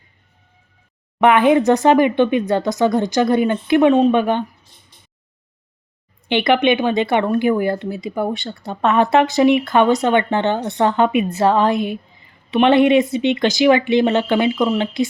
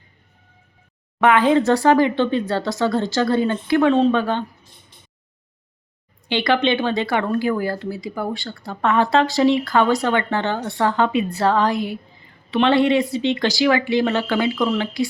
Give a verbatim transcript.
बाहेर जसा भेटतो पिझ्झा तसा घरच्या घरी नक्की बनवून बघा. एका प्लेटमध्ये काढून घेऊया. तुम्ही ते पाहू शकता. पाहता क्षणी खावंसा वाटणारा असा हा पिझ्झा आहे. तुम्हाला ही रेसिपी कशी वाटली मला कमेंट करून नक्की